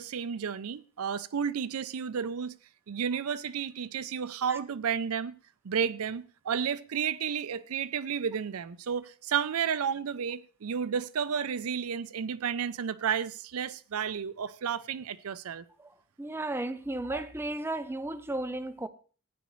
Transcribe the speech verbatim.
same journey. Uh, school teaches you the rules, university teaches you how to bend them, break them, or live creatively, uh, creatively within them. So, somewhere along the way, you discover resilience, independence, and the priceless value of laughing at yourself. Yeah, and humor plays a huge role in